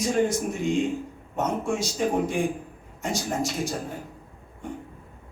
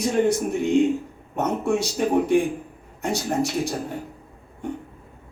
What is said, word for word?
이스라엘 백성들이 왕권 시대 볼 때 안식을 안 지켰잖아요.